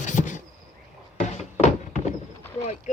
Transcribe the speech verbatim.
Right, go.